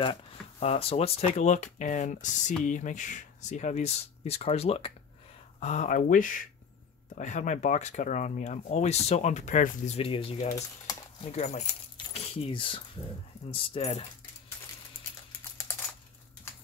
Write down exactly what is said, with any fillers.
that. Uh, so let's take a look and see, make sh see how these these cards look. Uh, I wish that I had my box cutter on me. I'm always so unprepared for these videos, you guys. Let me grab my keys instead.